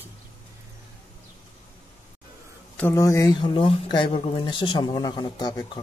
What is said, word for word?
তাহলে এই হলো কাই বর্গ বিন্যাসের সম্ভাবনা ঘনত্ব অপেক্ষক।